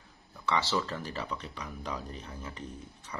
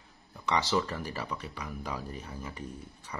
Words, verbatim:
kasur dan tidak pakai bantal, jadi hanya di